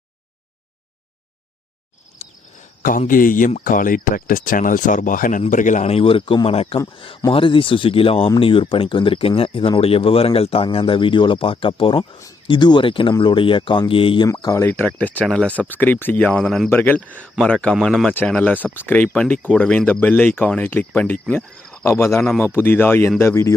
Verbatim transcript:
காங்கேயம் காலை tractors channel சார்பாக நண்பர்கள் அனைவருக்கும் வணக்கம். மாருதி சுசுகியில் ஆம்னி விற்பனைக்கு வந்திருக்குங்க. இதனுடைய விவரங்கள் தாங்க அந்த வீடியோவில் பார்க்க போகிறோம். இதுவரைக்கும் நம்மளுடைய காங்கேயம் காலை டிராக்டர்ஸ் சேனலை சப்ஸ்கிரைப் செய்யாத நண்பர்கள் மறக்காமல் நம்ம சேனலை சப்ஸ்கிரைப் பண்ணி கூடவே இந்த பெல் ஐக்கானை கிளிக் பண்ணிக்கங்க. அப்போ தான் நம்ம புதிதாக எந்த வீடியோ